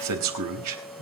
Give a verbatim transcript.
said Scrooge.